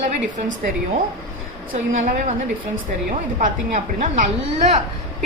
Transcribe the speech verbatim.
நல்லாவே டிஃப்ரென்ஸ் தெரியும். ஸோ இது நல்லாவே வந்து டிஃப்ரென்ஸ் தெரியும். இது பார்த்தீங்க அப்படின்னா நல்ல